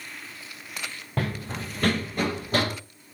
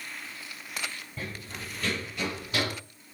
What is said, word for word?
(no speech)